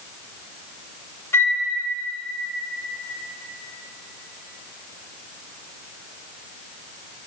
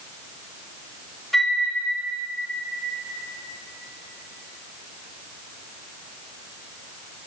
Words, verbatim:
(no speech)